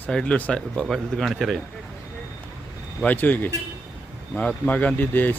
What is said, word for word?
സൈഡിലൊരു ഇത് കാണിച്ചറിയാം, വായിച്ചു നോക്കി. മഹാത്മാഗാന്ധി ദേശീയ